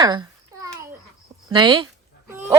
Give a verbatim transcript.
ไหนโอ้